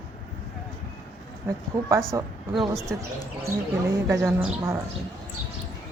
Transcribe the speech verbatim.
खूप असं व्यवस्थित हे केलं हे गजानन महाराज.